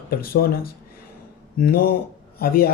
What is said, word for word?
personas, no había